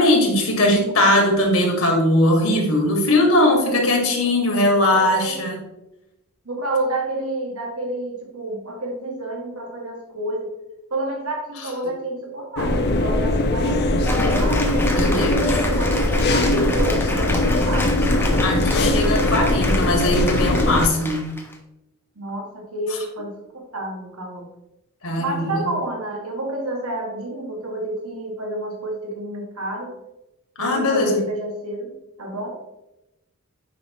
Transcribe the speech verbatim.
A gente fica agitado também no calor, horrível. No frio não, fica quietinho, relaxa. No calor daquele, daquele, tipo, aquele desânimo para fazer as coisas. Pelo menos aqui, calor daqui é insuportável. O calor da cidade aqui tá bem Meu Deus. Aqui chega a quarenta, mas aí também é o máximo. Nossa, aqui foi insuportável o calor. Mas tá Caramba. bom, Ana. Eu vou precisar sair rapidinho, porque eu vou ter que fazer umas coisas aqui no mercado. Ah, Aí talvez você beleza. feche cedo, tá bom?